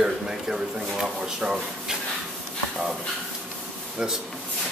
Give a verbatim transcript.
Make everything a lot more strong. Um, this